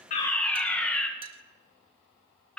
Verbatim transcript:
(no speech)